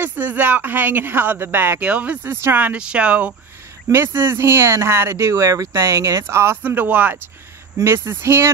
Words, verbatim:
Elvis is out hanging out the back. Elvis is trying to show Missus Hen how to do everything, and it's awesome to watch Missus Hen